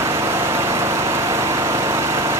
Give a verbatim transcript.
(no speech)